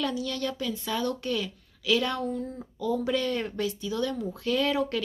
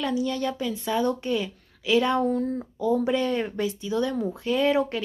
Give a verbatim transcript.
la niña haya pensado que era un hombre vestido de mujer o quería